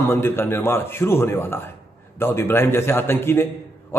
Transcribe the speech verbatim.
मंदिर का निर्माण शुरू होने वाला है। दाऊद इब्राहिम जैसे आतंकी ने